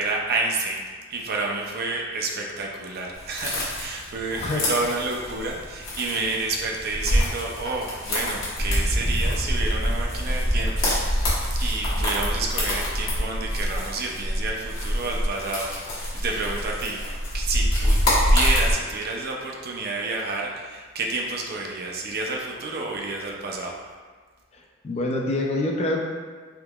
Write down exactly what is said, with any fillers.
Era Einstein y para mí fue espectacular. Fue toda una locura y me desperté diciendo, oh, bueno, ¿qué sería si hubiera una máquina de tiempo y pudiéramos escoger el tiempo donde queramos ir, bien sea al futuro o al pasado? Te pregunto a ti, si pudieras, si tuvieras esa oportunidad de viajar, ¿qué tiempo escogerías? ¿Irías al futuro o irías al pasado? Bueno, Diego, yo creo